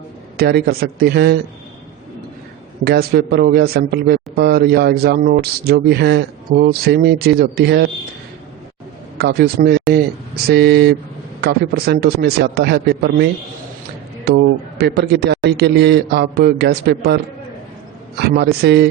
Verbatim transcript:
तैयारी कर सकते हैं। गैस पेपर हो गया, सैम्पल पेपर या एग्ज़ाम नोट्स जो भी हैं वो सेम ही चीज़ होती है। काफ़ी उसमें से काफ़ी परसेंट उसमें से आता है पेपर में। तो पेपर की तैयारी के लिए आप गैस पेपर हमारे से